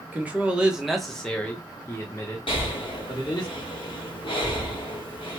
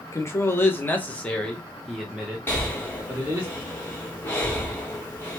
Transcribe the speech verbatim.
Control is necessary, he admitted, but it is